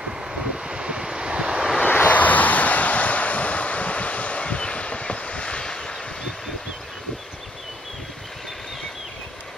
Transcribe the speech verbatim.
(no speech)